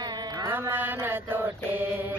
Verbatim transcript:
અમન તો ઠેર